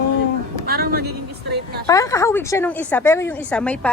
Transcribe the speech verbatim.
Parang magiging straight nga siya. Parang kahawig siya nung isa, pero yung isa may pa